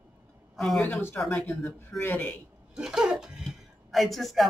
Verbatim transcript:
And um, you're going to start making the pretty. I just got